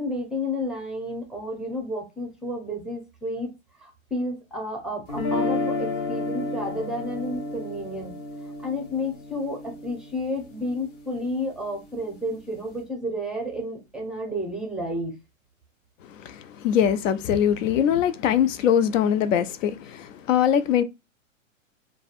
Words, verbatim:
waiting in a line or you know walking through a busy streets feels uh, a, a powerful experience rather than an inconvenience, and it makes you appreciate being fully uh, present, you know which is rare in in our daily life. Yes, absolutely. You know, like time slows down in the best way. Uh, like when